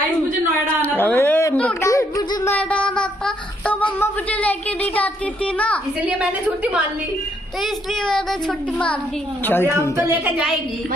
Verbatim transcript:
मुझे नोएडा आना था, तो मुझे नोएडा आना था तो मम्मा मुझे लेके नहीं जाती थी ना, इसलिए मैंने छुट्टी मान ली, तो इसलिए मैंने छुट्टी मान ली। चल ठीक है, तो लेके जाएगी।